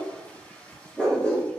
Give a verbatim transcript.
(no speech)